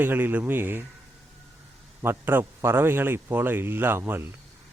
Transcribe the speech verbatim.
பறவைகளிலுமே மற்ற பறவைகளைப் போல இல்லாமல்